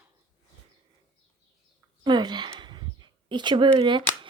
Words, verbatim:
Öyle. İçi böyle